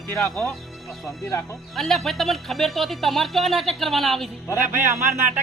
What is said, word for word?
રાખો શાંતિ રાખો. અલ્યા ભાઈ તમને ખબર તો હતી તમારે ક્યાં નાટક કરવાના આવી હતી? અરે ભાઈ અમાર નાટક